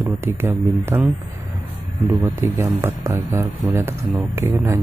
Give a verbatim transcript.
dua tiga bintang, dua tiga empat pagar, kemudian tekan oke. Nah